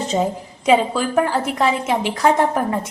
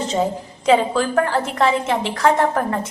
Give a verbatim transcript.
જાય ત્યારે કોઈ પણ અધિકારી ત્યાં દેખાતા પણ નથી.